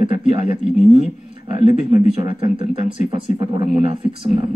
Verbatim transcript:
Tetapi ayat ini uh, lebih membicarakan tentang sifat-sifat orang munafik sebenarnya.